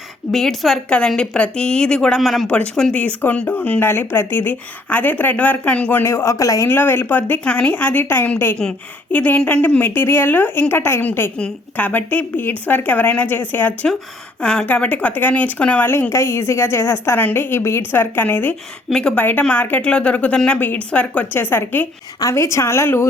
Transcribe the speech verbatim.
Beads work కదండి, ప్రతిదీ కూడా మనం పొడుచుకుని తీసుకుంటూ ఉండాలి ప్రతిదీ. అదే థ్రెడ్ వర్క్ అనుకోండి ఒక లైన్లో వెళ్ళిపోద్ది, కానీ అది టైం టేకింగ్. ఇదేంటంటే మెటీరియల్ ఇంకా టైం టేకింగ్. కాబట్టి బీడ్స్ వర్క్ ఎవరైనా చేసేయచ్చు. కాబట్టి కొత్తగా నేర్చుకునే వాళ్ళు ఇంకా ఈజీగా చేసేస్తారండి ఈ బీడ్స్ వర్క్ అనేది. మీకు బయట మార్కెట్లో దొరుకుతున్న బీడ్స్ వర్క్ వచ్చేసరికి అవి చాలా లూజ్